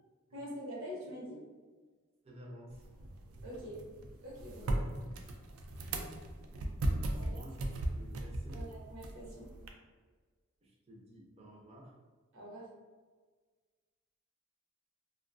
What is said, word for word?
Comment est-ce qu'on t'appelle, tu m'as dit? C'est d'avance. Ok, ok. Voilà, la conversation. Je te dis au revoir. Au revoir.